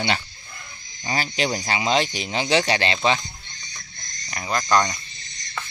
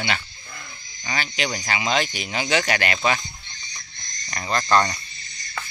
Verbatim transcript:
nè. Đó, cái bình xăng mới thì nó rất là đẹp quá. À, quá coi nè.